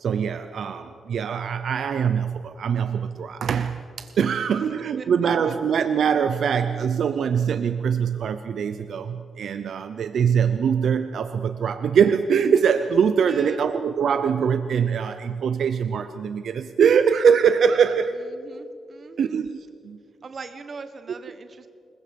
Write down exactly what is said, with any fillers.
So yeah, um, yeah, I, I am Elphaba. I'm Elphaba Thrive. matter, matter of fact, someone sent me a Christmas card a few days ago, and um, they, they said Luther Elphaba Thrive. McGinnis, it said Luther, then Elphaba Thrive in, in, uh, in quotation marks, and then McGinnis. Hmm hmm I'm like, you know, it's another interesting